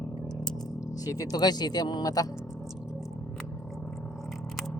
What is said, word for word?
City to guys, city ang mata.